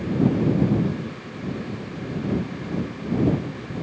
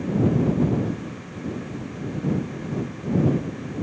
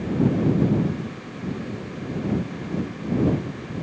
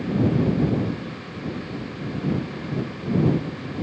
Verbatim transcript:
(no speech)